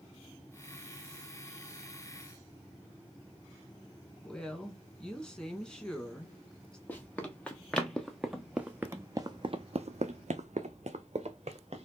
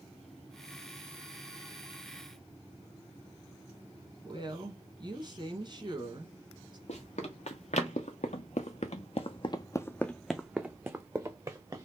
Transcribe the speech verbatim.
Well, you seem sure.